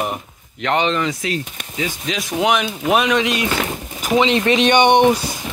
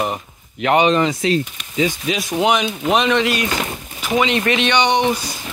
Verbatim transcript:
Uh, y'all are gonna see this this one one of these twenty videos.